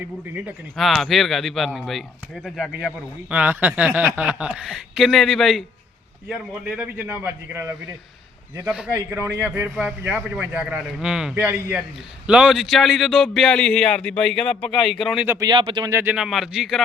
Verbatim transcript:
ਬੂਟੀ ਨਹੀਂ ਟੱਕਣੀ ਹਾਂ ਫੇਰ ਕਾਦੀ ਭਰਨੀ ਬਾਈ ਫੇਰ ਤਾਂ ਜੱਗ ਜਾ ਭਰੂਗੀ ਹਾਂ ਕਿੰਨੇ ਦੀ ਬਾਈ ਯਾਰ ਮੁੱਲ ਇਹਦਾ ਵੀ ਜਿੰਨਾ ਮਰਜ਼ੀ ਕਰਾ ਲਾ ਵੀਰੇ ਜੇ ਤਾਂ ਭਕਾਈ ਕਰਾਉਣੀ ਆ ਫਿਰ ਪੰਜਾਹ ਪਚਵੰਜਾ ਕਰਾ ਲਓ ਬਿਆਲੀ ਹਜ਼ਾਰ ਦੀ ਲਓ ਜੀ ਚਾਲੀ ਤੇ ਦੋ ਬਿਆਲੀ ਹਜ਼ਾਰ ਦੀ ਬਾਈ ਕਹਿੰਦਾ ਭਕਾਈ ਕਰਾਉਣੀ ਤਾਂ ਪੰਜਾਹ ਪਚਵੰਜਾ ਜਿੰਨਾ ਮਰਜ਼ੀ ਕਰਾ